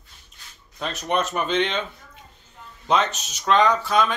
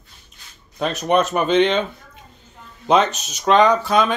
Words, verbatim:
Thanks for watching my video. Like, subscribe, comment.